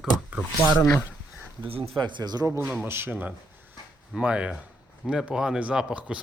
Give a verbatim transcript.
Пропарено, дезінфекція зроблена, машина має непоганий запах косметики.